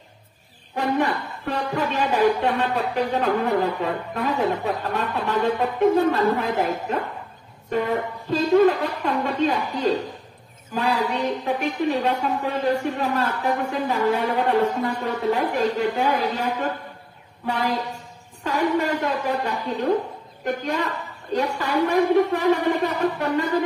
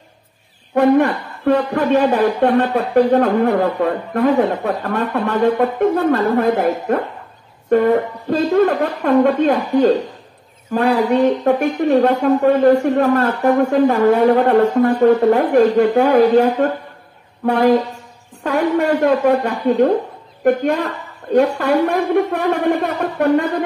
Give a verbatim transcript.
কন্যাক সুৰক্ষা দিয়াৰ দায়িত্ব আমাৰ প্ৰত্যেকজন অভিভাৱকৰ, নহয় জানো? আমাৰ সমাজৰ প্ৰত্যেকজন মানুহৰে দায়িত্ব। তো সেইটোৰ লগত সংগতি ৰাখিয়ে মই আজি টপিকটো নিৰ্বাচন কৰি লৈছিলোঁ আমাৰ আফতাব হুছেইন ডাঙৰীয়াৰ লগত আলোচনা কৰি পেলাই যে এই গ্ৰেটাৰ এৰিয়াটোত মই চাইল্ড মেৰেজৰ ওপৰত ৰাখি দিওঁ। তেতিয়া ইয়াত চাইল্ড মেৰেজ বুলি কোৱাৰ লগে লগে অকল কন্যাজনী